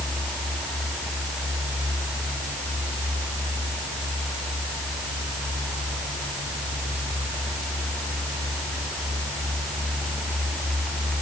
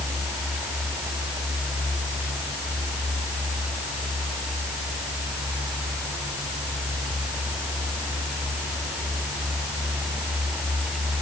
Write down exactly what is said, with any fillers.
(no speech)